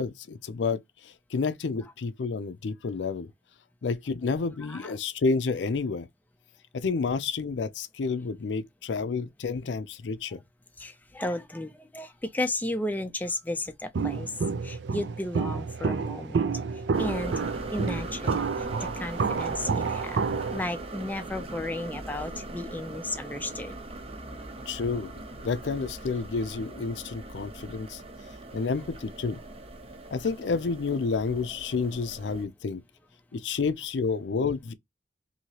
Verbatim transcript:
It's, it's about connecting with people on a deeper level, like you'd never be a stranger anywhere. I think mastering that skill would make travel ten times richer. Totally. Because you wouldn't just visit a place, you'd belong for a moment. And imagine the confidence you'd have, like never worrying about being misunderstood. True. That kind of skill gives you instant confidence and empathy too. I think every new language changes how you think. It shapes your world